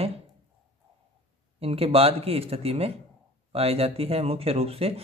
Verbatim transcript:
इनके बाद की स्थिति में पाई जाती है। मुख्य रूप से